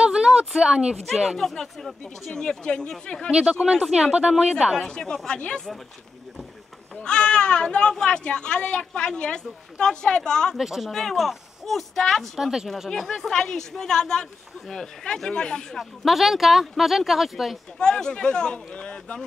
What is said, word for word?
To w nocy, a nie w dzień. Czego to w nocy robiliście, nie w dzień? Nie przyjechaliście. Nie, dokumentów nie mam, podam moje dane. Bo pan jest? A, no właśnie, ale jak pan jest, to trzeba było ustać. Pan weźmie Marzenkę. Nie wystaliśmy na... na... Dajcie pan nam światło. Marzenka, Marzenka, chodź tutaj.